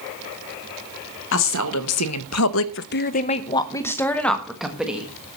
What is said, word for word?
I seldom sing in public for fear they might want me to start an opera company.